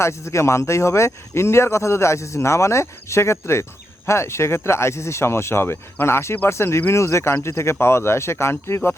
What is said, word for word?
আইসিসিকে মানতেই হবে। ইন্ডিয়ার কথা যদি আইসিসি না মানে সেক্ষেত্রে হ্যাঁ সেক্ষেত্রে আইসিসির সমস্যা হবে। কারণ আশি পার্সেন্ট রেভিনিউ যে কান্ট্রি থেকে পাওয়া যায় সে কান্ট্রির কথা